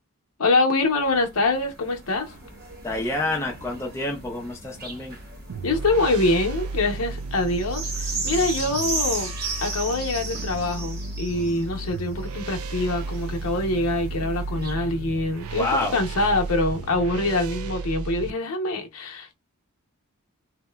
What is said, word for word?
Hola Wilmar, buenas tardes, ¿cómo estás? Dayana, ¿cuánto tiempo? ¿Cómo estás también? Yo estoy muy bien, gracias a Dios. Mira, yo acabo de llegar del trabajo y no sé, estoy un poquito hiperactiva, como que acabo de llegar y quiero hablar con alguien. Estoy un poco Wow. cansada, pero aburrida al mismo tiempo. Yo dije, déjame